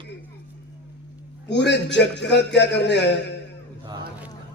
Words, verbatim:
पूरे जगत का क्या करने आया?